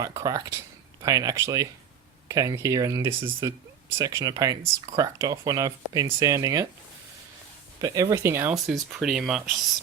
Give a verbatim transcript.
quite cracked. Paint actually came here, and this is the section of paint that's cracked off when I've been sanding it. But everything else is pretty much